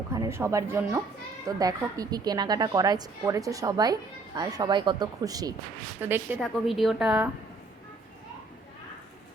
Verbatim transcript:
ওখানে সবার জন্য। তো দেখো কি কি কেনাকাটা করাই করেছে সবাই, আর সবাই কত খুশি। তো দেখতে থাকো ভিডিওটা।